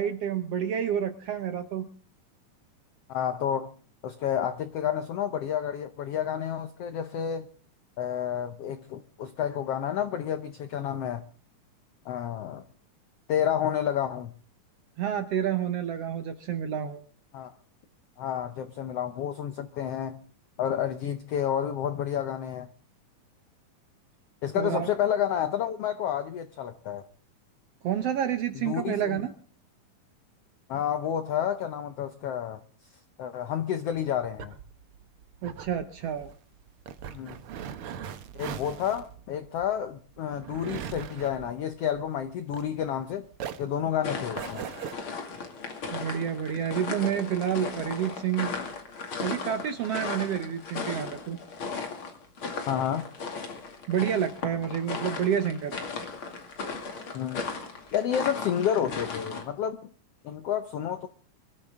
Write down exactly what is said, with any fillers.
Right, बढ़िया ही हो रखा है मेरा तो। हाँ तो उसके आतिफ के गाने सुनो, बढ़िया बढ़िया बढ़िया गाने हैं उसके। जैसे अ, एक उसका एक वो गाना है ना बढ़िया, पीछे क्या नाम है, अ, तेरा होने लगा हूँ। हाँ, तेरा होने लगा हूँ जब से मिला हूँ। हाँ हाँ, जब से मिला हूँ वो सुन सकते हैं। और अरिजीत के और भी बहुत बढ़िया गाने हैं। इसका जो और सबसे पहला गाना आया था ना, वो मेरे को आज भी अच्छा लगता है। कौन सा था अरिजीत सिंह का दूरी पहला से। गाना? हाँ वो था, क्या नाम होता है उसका, अ, हम किस गली जा रहे हैं। अच्छा अच्छा। हम्म। एक वो था, एक था अ, दूरी सही जाए ना, ये इसकी एल्बम आई थी दूरी के नाम से। ये दोनों गाने थे उसमें। बढ़िया बढ़िया। अभी तो मैं फिलहाल अरिजीत सिंह अभी काफी सुना है मैंने भी अरिजीत सिंह के गाने तो। हाँ हाँ। बढ़िया लगता है मुझे भी, मतलब बढ़िया सिंगर है। हम्म। यार ये सब सिंगर होते थे, मतलब इनको आप सुनो तो